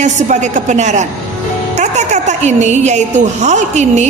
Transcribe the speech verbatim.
sebagai kebenaran. Kata-kata ini yaitu hal ini